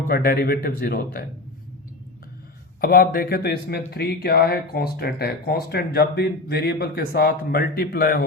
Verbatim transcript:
का derivative zero होता है। अब आप देखें तो इसमें थ्री क्या है, कांस्टेंट है। कांस्टेंट जब भी वेरिएबल के साथ मल्टीप्लाई हो